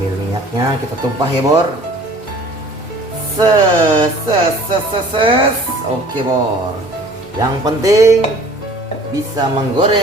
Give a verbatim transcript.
Minyaknya kita tumpah ya Bor. Ses, ses, ses, ses, ses. Oke Bor. Yang penting bisa menggoreng